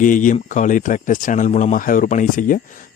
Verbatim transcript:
AM காலை tractors channel மூலமாக விற்பனை செய்ய